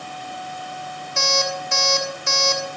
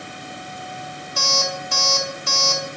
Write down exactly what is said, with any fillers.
(no speech)